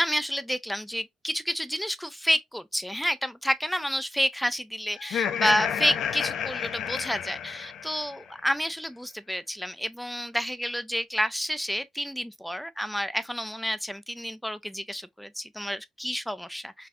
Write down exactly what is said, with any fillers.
আমি আসলে দেখলাম যে কিছু, কিছু জিনিস খুব ফেক করছে। হ্যাঁ? একটা থাকে না মানুষ ফেক হাসি দিলে হ্যাঁ, বা হ্যাঁ, হ্যাঁ, ফেক হ্যাঁ। কিছু করলে ওটা বোঝা যায়। তো আমি আসলে বুঝতে পেরেছিলাম এবং দেখা গেল যে ক্লাস শেষে তিন দিন পর আমার এখনো মনে আছে আমি তিন দিন পর ওকে জিজ্ঞাসা করেছি, "তোমার কি সমস্যা?"